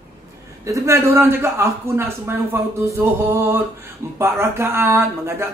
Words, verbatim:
Tetapi ada orang cakap, aku nak sembahyang fardu zuhur empat rakaat, menghadap